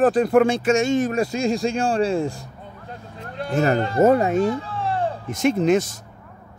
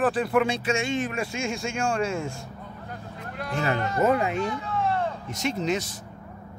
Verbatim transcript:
En forma increíble, sí, sí, señores. Mira el gol ahí. Y Signes